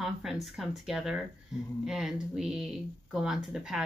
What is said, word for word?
conference come together, mm-hmm. and we go onto the patio